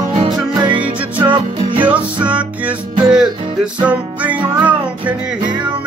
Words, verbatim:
To Major Tom, your circus dead. There's something wrong, can you hear me?